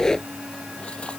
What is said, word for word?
(no speech)